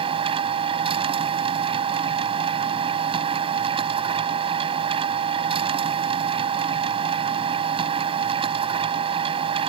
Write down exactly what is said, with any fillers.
(no speech)